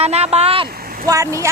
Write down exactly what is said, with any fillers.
หน้าบ้านวันนี้